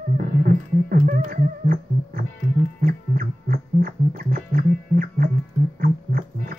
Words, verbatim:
(no speech)